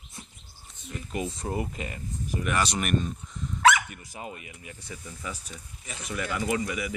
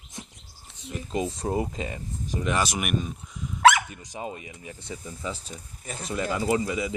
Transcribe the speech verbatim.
et GoPro-cam. Så vil jeg have sådan en dinosaurhjelm, jeg kan sætte den fast til. Og så vil jeg rende rundt med den